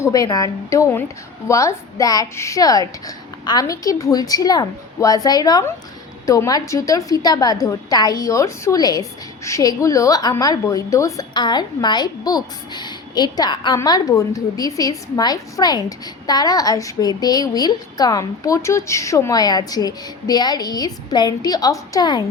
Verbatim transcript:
হবে না। Don't was that shirt, আমি কি ভুলছিলাম? ওয়াজ আই রং? তোমার জুতোর ফিতা বাঁধো, টাই ইয়োর শুলেস, সেগুলো আমার বই, দোজ আর মাই বুকস, এটা আমার বন্ধু, দিস ইজ মাই ফ্রেন্ড, তারা আসবে, দে উইল কাম, প্রচুর সময় আছে, there is plenty of time.